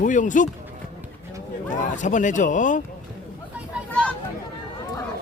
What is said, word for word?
노영숙 자, 잡아내죠.